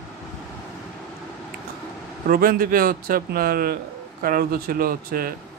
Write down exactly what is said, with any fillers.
Robben দ্বীপে হচ্ছে আপনার কারারুদ্ধ ছিল হচ্ছে